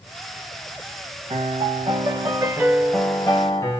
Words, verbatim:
(no speech)